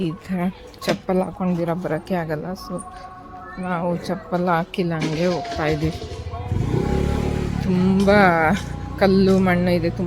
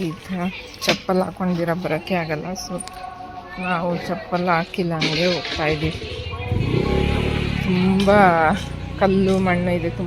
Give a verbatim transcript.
ಈಗ ಚಪ್ಪಲ್ ಹಾಕೊಂಡಿರೋ ಬರೋಕ್ಕೆ ಆಗಲ್ಲ, ಸೊ ನಾವು ಚಪ್ಪಲ್ ಹಾಕಿಲ್ಲ ಹಂಗೆ ಹೋಗ್ತಾ ಇದ್ದೀವಿ. ತುಂಬ ಕಲ್ಲು ಮಣ್ಣು ಇದೆ.